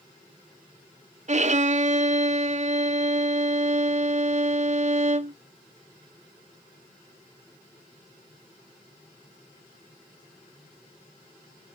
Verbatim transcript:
(no speech)